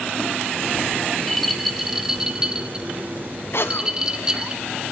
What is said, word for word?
(no speech)